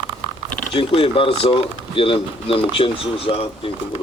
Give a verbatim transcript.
Dziękuję bardzo wielebnemu księdzu za piękną